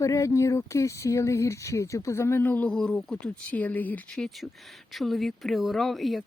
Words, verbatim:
Передні роки сіяли гірчицю, позаминулого року тут сіяли гірчицю, чоловік приорав, і як